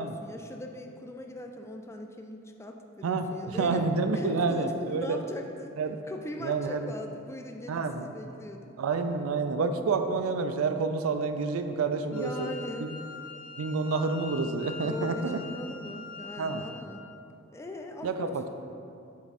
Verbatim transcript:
Ya şurada bir kuruma giderken on tane kimlik çıkartıp Ha veriyorsun ya. yani değil mi? Yani Ne öyle. yapacaktı? Evet. Kapıyı mı Yani, açacaklardı? Buyurun gelin sizi ha, bekliyorduk. aynen aynen. Bak hiç bu aklıma gelmemiş. Eğer kolunu sallayan girecek mi kardeşim burası? Yani. Dingo'nun ahırı mı burası? Yok, hiç inanır mı? Yani Ha. ama. Eee Ya kapat.